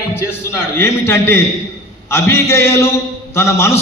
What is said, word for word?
చేస్తున్నాడు. ఏమిటంటే అబీగయలు తన మనసు